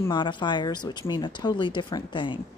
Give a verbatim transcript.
modifiers, which mean a totally different thing.